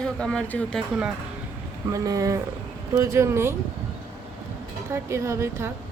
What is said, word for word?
হোক আমার যেহেতু এখন মানে প্রয়োজন নেই, থাক এভাবেই থাক।